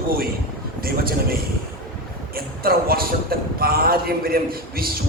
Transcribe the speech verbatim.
പോയി. ദൈവജനമേ, എത്ര വർഷത്തെ പാരമ്പര്യം വിശ്വാസം